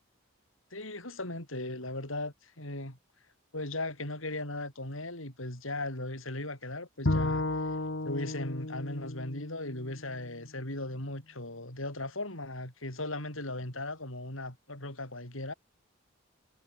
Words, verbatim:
Sí, justamente, la verdad, eh, pues ya que no quería nada con él y pues ya lo- se lo iba a quedar, pues ya lo hubiesen al menos vendido y le hubiese eh, servido de mucho de otra forma, que solamente lo aventara como una roca cualquiera.